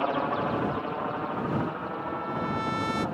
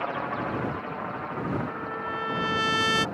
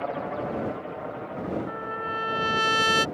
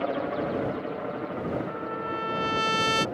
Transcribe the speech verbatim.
(no speech)